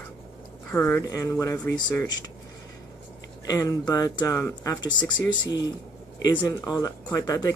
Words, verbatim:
heard and what I've researched. And but um, after six years, he isn't all that, quite that big.